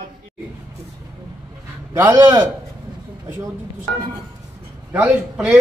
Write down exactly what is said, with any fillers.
ਗੱਲ ਅਸ਼ੋਕ ਜੀ ਤੁਸੀਂ ਗੱਲ ਪਲੇ